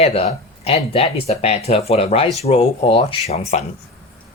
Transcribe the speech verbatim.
together, and that is the better for the rice roll or 腸粉